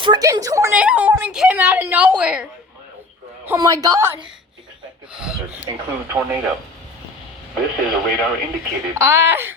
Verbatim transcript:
Freaking tornado warning came out of nowhere. Oh my god. Expected hazards include tornado. This is a radar indicated. Ah. Uh,